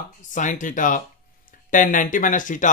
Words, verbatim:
sin theta, tan ninety minus theta